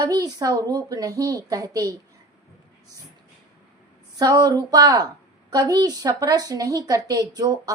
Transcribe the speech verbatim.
कभी स्वरूप नहीं कहते, स्वरूपा कभी शपरश नहीं करते, जो